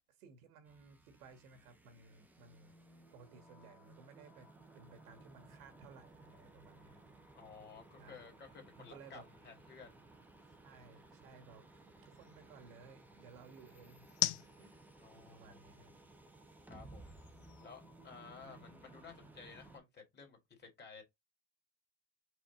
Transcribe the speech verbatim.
สิ่งที่มันคิดไว้ใช่ไหมครับมันมันปกติส่วนใหญ่มันก็ไม่ได้เป็นเป็นไปตามที่มันคาดเท่าไหร่ประมาณนี้อ๋อก็คือก็คือเป็นคนรับกรรมแทนเพื่อนใช่ใช่บอกทุกคนไปก่อนเลยเดี๋ยวเราอยู่เองอ๋อประมาณนี้ครับผมแล้วอ่ามันมันดูน่าสนใจนะคอนเซ็ปต์เรื่องแบบอิเซไก